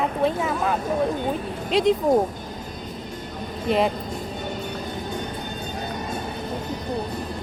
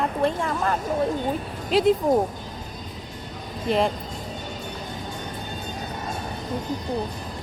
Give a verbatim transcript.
สวยงามมากเลยโอ้ย beautiful yes beautiful